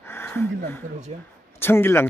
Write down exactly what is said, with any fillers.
청길랑 떨어져. 청길랑